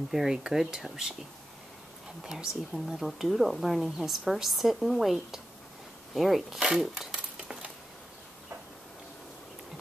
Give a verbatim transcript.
Very good, Toshi. And there's even little Doodle learning his first sit and wait. Very cute.